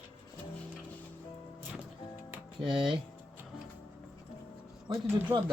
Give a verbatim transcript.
Okay. Why did you drop that?